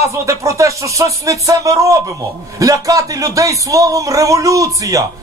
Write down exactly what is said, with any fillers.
Розказувати про те, що щось не це ми робимо. Лякати людей словом революція.